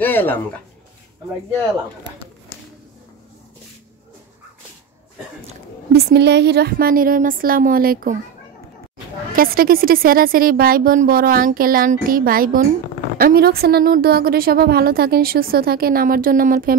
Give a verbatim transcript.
গেলাম গা আমরা গেলাম গা বিসমিল্লাহির রহমানির রহিম আসসালামু আলাইকুম কেসটা কেসিটি সেরা সেরি ভাই বোন বড় আঙ্কেল আন্টি ভাই বোন আমি রোকসানা নূর দোয়া করি সবাই ভালো থাকেন সুস্থ থাকেন আমার জন্য আমার